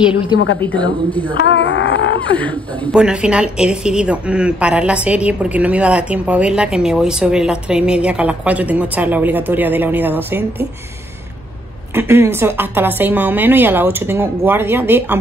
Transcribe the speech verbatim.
Y el último capítulo. ¡Ah! Bueno, al final he decidido mmm, parar la serie porque no me iba a dar tiempo a verla, que me voy sobre las tres y media, que a las cuatro tengo charla obligatoria de la unidad docente. Hasta las seis más o menos, y a las ocho tengo guardia de